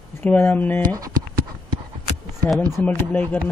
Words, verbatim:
इसके बाद हमने सेवन से मल्टीप्लाई करना